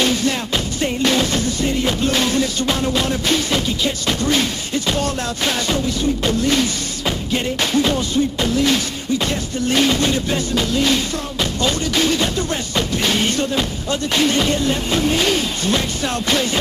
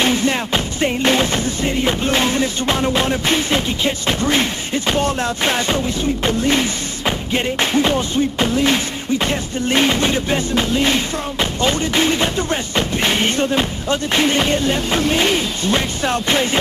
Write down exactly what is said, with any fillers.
Now, Saint Louis is the city of blues, and if Toronto want a piece, they can catch the breeze. It's fall outside, so we sweep the leaves. Get it? We gon' sweep the leagues. We test the league, we the best in the league. From O to D, we got the recipe. So them other teams, they get left for me. Rec style place.